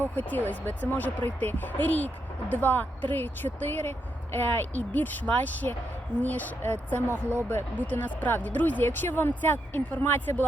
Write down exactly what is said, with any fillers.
Хотілося б, це може пройти рік, два, три, чотири і більш важче, ніж це могло би бути насправді. Друзі, якщо вам ця інформація була